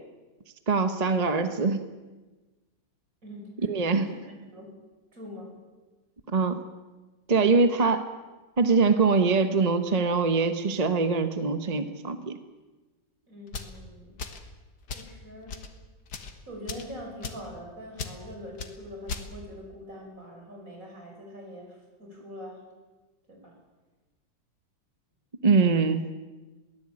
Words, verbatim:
刚好三个儿子，嗯，一年。在这住吗？嗯，对啊，因为他他之前跟我爷爷住农村，然后我爷爷去世了，他一个人住农村也不方便。嗯，确实，我觉得这样挺好的，跟孩子轮着住的话，你不会觉得孤单吧？然后每个孩子他也付出了，对吧？嗯。